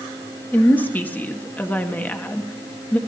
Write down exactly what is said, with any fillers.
In this species, as I may add,